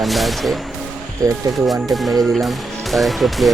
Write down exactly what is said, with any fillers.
ঠান্ডা আছে, তো একটা একটু ওয়ান টেপ মেরে দিলাম, তার একটু প্লে